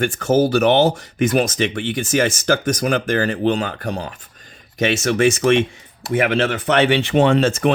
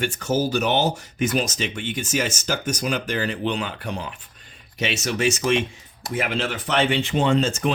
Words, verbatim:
If it's cold at all, these won't stick. But you can see I stuck this one up there and it will not come off. Okay, so basically we have another five inch one that's going